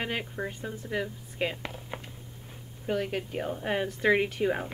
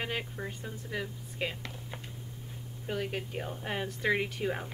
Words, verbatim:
for sensitive skin. Really good deal. And it's thirty-two ounces.